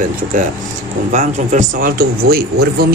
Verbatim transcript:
Pentru că cumva într-un fel sau altul voi ori vă